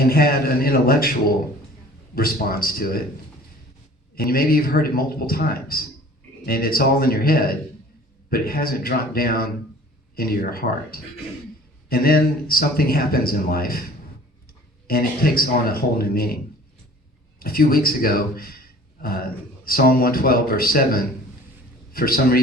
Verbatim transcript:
and had an intellectual response to it. And maybe you've heard it multiple times, and it's all in your head, but it hasn't dropped down into your heart. And then something happens in life, and it takes on a whole new meaning. A few weeks ago, uh, Psalm one twelve, verse seven, for some reason,